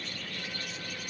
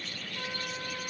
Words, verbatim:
(no speech)